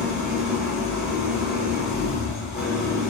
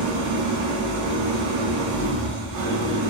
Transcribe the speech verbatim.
(no speech)